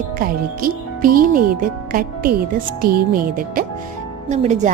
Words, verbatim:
കഴുകി പീൽ ചെയ്ത് കട്ട് ചെയ്ത് സ്റ്റീം ചെയ്തിട്ട് നമ്മുടെ